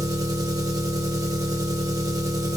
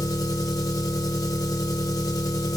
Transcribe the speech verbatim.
(no speech)